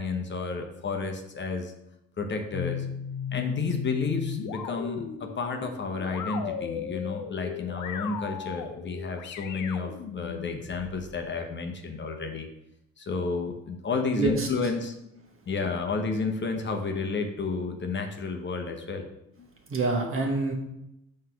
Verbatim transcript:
lions or forests as protectors. And these beliefs become a part of our identity, you know, like in our own culture, we have so many of uh, the examples that I have mentioned already. So, all these Yes. influence, yeah, all these influence how we relate to the natural world as well. Yeah, and